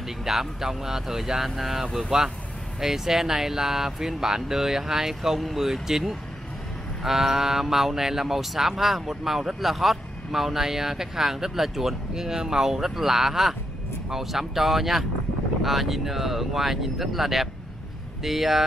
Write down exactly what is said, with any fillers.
đình đám trong thời gian vừa qua. Cái xe này là phiên bản đời hai không một chín, à, màu này là màu xám ha, một màu rất là hot. Màu này khách hàng rất là chuộng, màu rất là lạ ha, màu xám tro nha. À, nhìn ở ngoài nhìn rất là đẹp. Thì